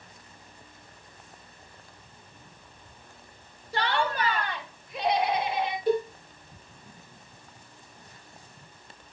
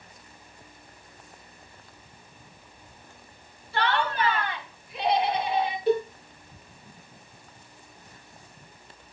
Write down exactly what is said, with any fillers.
(no speech)